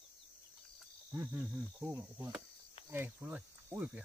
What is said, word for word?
hum hum hum khô mà khô. Ê, phun ơi, ui kìa.